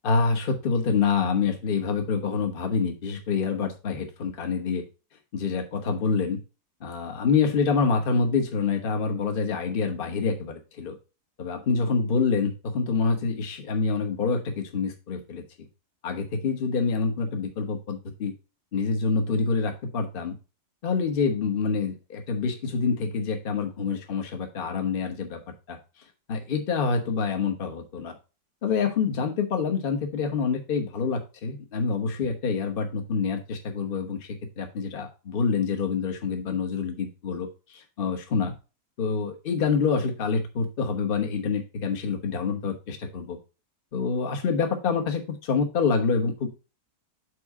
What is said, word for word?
আ সত্যি বলতে না, আমি আসলে এভাবে করে কখনো ভাবিনি। বিশেষ করে earbuds বা হেডফোন কানে দিয়ে যেটা কথা বললেন, আ আমি আসলে এটা আমার মাথার মধ্যেই ছিল না। এটা আমার বলা যায় যে আইডিয়ার বাহিরে একেবারে ছিল। তবে আপনি যখন বললেন, তখন তো মনে হচ্ছে যে, ইস! আমি অনেক বড় একটা কিছু মিস করে ফেলেছি। আগে থেকেই যদি আমি এমন কোনো একটা বিকল্প পদ্ধতি নিজের জন্য তৈরি করে রাখতে পারতাম, তাহলে এই যে উম মানে একটা বেশ কিছুদিন থেকে যে একটা আমার ঘুমের সমস্যা বা একটা আরাম নেয়ার যে ব্যাপারটা, আ এটা হয়তোবা এমনটা হতো না। তবে এখন জানতে পারলাম, জানতে পেরে এখন অনেকটাই ভালো লাগছে। আমি অবশ্যই একটা এয়ারবাড নতুন নেয়ার চেষ্টা করব এবং সেক্ষেত্রে আপনি যেটা বললেন যে রবীন্দ্রসঙ্গীত বা নজরুল গীতগুলো অ শোনা। তো এই গানগুলো আসলে কালেক্ট করতে হবে বা ইন্টারনেট থেকে আমি সেগুলোকে ডাউনলোড দেওয়ার চেষ্টা করব। তো আসলে ব্যাপারটা আমার কাছে খুব চমৎকার লাগলো এবং খুব